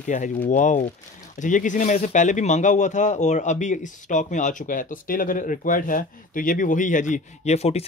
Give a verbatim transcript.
क्या है जी, वाओ। अच्छा, ये किसी ने मेरे से पहले भी मांगा हुआ था और अभी इस स्टॉक में आ चुका है, तो स्टिल अगर रिक्वायर्ड है तो ये भी वही है जी। ये फोर्टी